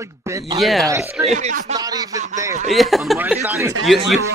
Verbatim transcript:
like bent. Yeah. On my screen, it's not even there. Yeah. On my screen, you you.